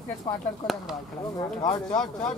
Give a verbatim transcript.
మాట్లాడుకోలేము.